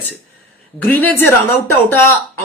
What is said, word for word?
গ্রিনের যে রান আউটটা ওটা